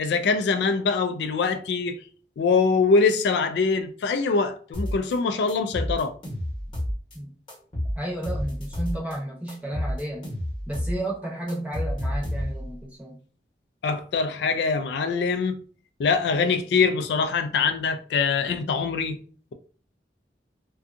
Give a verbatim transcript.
اذا كان زمان بقى ودلوقتي و... ولسه بعدين في اي وقت ام كلثوم ما شاء الله مسيطره. ايوه لا ام كلثوم طبعا ما فيش كلام عليها، بس ايه اكتر حاجه بتعلق معاك يعني ام كلثوم؟ اكتر حاجه يا معلم، لا اغاني كتير بصراحه. انت عندك آه، انت عمري،